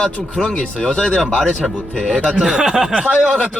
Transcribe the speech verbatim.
좀 그런 게 있어. 여자애들이랑 말을 잘 못해. 애가 좀 사회화가 좀